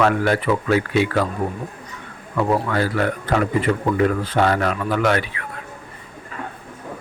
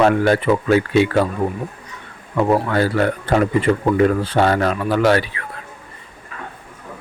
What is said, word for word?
Vanilla chocolate കേക്കാണെന്ന് തോന്നുന്നു. അപ്പം അതിൽ തണുപ്പിച്ച് കൊണ്ടുവരുന്ന സാധനമാണ്, നല്ലതായിരിക്കും അത്.